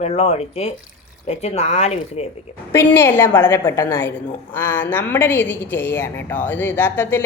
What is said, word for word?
വെള്ളം ഒഴിച്ച് വെച്ച് നാല് വിസിൽ കേൾപ്പിക്കും. പിന്നെ എല്ലാം വളരെ പെട്ടെന്നായിരുന്നു. നമ്മുടെ രീതിക്ക് ചെയ്യുകയാണ് കേട്ടോ. ഇത് യഥാർത്ഥത്തിൽ